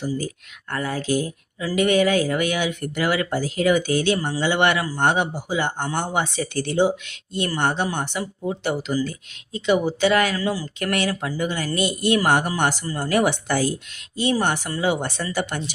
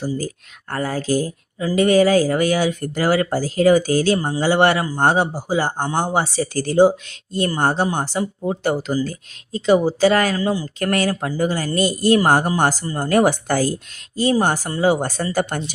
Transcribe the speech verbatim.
వస్తుంది. అలాగే రెండు వేల ఇరవై ఆరు ఫిబ్రవరి పదిహేడవ తేదీ మంగళవారం మాఘ బహుళ అమావాస్య తిథిలో ఈ మాఘమాసం పూర్తవుతుంది. ఇక ఉత్తరాయణంలో ముఖ్యమైన పండుగలన్నీ ఈ మాఘమాసంలోనే వస్తాయి. ఈ మాసంలో వసంత పంచమి